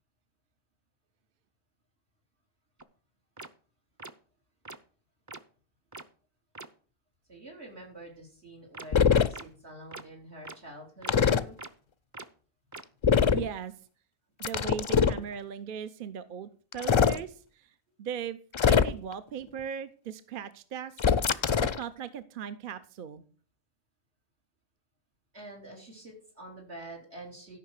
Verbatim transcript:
So you remember the scene where she sits alone in her childhood room? Yes, the way the camera lingers in the old posters, the faded wallpaper, the scratch desk, it felt like a time capsule. And uh, she sits on the bed and she